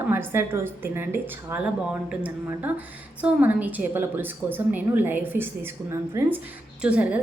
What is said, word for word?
మరుసటి రోజు తినండి, చాలా బాగుంటుందన్నమాట. సో మనం ఈ చేపల పులుసు కోసం నేను లైవ్ ఫిష్ తీసుకున్నాను ఫ్రెండ్స్. చూసారు కదా